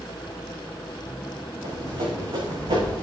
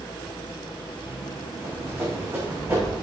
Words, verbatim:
(no speech)